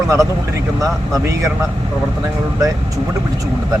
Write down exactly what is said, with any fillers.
നടന്നുകൊണ്ടിരിക്കുന്ന നവീകരണ പ്രവർത്തനങ്ങളുടെ ചുവട് പിടിച്ചുകൊണ്ട് തന്നെ